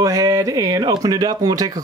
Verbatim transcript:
Go ahead and open it up and we'll take a